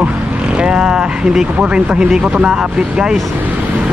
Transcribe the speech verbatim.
Kaya hindi ko po rin to, hindi ko to na-update guys.